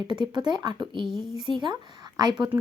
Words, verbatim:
ఇటు తిప్పితే అటు ఈజీగా అయిపోతుంది